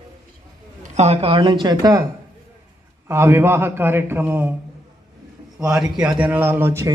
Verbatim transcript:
ఆ కారణం చేత ఆ వివాహ కార్యక్రమం వారికి ఆ దినాలలో చే